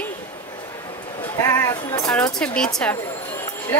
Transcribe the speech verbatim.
আর হচ্ছে বিচা